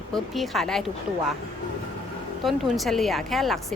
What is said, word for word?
ปุ๊บพี่ขายได้ทุกตัวต้นทุนเฉลี่ยแค่หลักสิบ